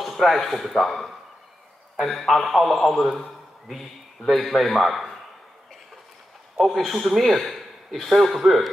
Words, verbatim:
de prijs voor betalen. En aan alle anderen die leed meemaken. Ook in Zoetermeer is veel gebeurd.